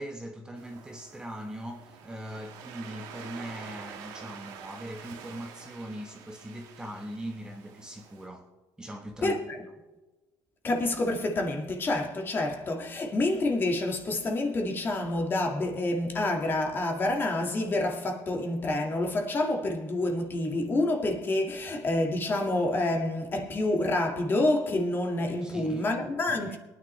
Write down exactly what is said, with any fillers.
paese totalmente estraneo, eh, quindi per me, diciamo, avere più informazioni su questi dettagli mi rende più sicuro, diciamo più Per- tranquillo. Capisco perfettamente, certo, certo. Mentre invece lo spostamento, diciamo, da Be- ehm, Agra a Varanasi verrà fatto in treno. Lo facciamo per due motivi. Uno perché, eh, diciamo, ehm, è più rapido che non in Sì? pullman, ma anche